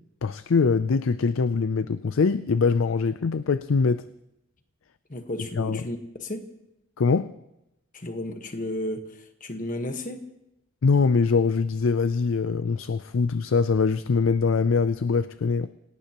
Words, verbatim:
Parce que euh, dès que quelqu'un voulait me mettre au conseil, et ben je m'arrangeais avec lui pour pas qu'il me mette. Mais quoi, tu C'était le, un- tu le menaçais? Comment? Tu le, tu le, tu le menaçais? Non, mais genre, je lui disais, vas-y, euh, on s'en fout, tout ça, ça va juste me mettre dans la merde et tout. Bref, tu connais.